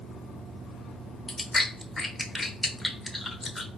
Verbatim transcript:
(no speech)